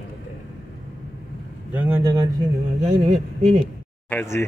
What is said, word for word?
Jangan-jangan di sini. Yang ini, ini. Haji.